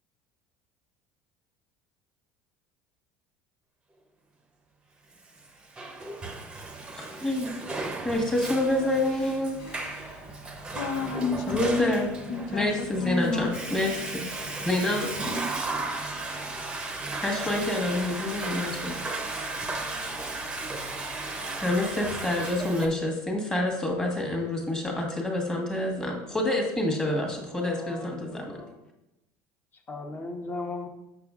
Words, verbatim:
Merci sono بزنیم. روز مرسی زینا جان، مرسی زینا. هشت ماه که الان میدونیم همه ست سرجاتون نشستین. سر صحبت امروز میشه آتیلا به سمت زم، خود اسپی میشه، ببخشید خود اسپی به سمت زمانی. چالنجمو